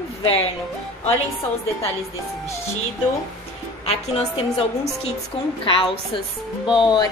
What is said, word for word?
Inverno. Olhem só os detalhes desse vestido. Aqui nós temos alguns kits com calças, body,